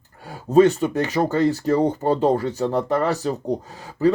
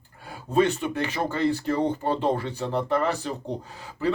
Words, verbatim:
виступ, якщо український рух продовжиться на Тарасівку,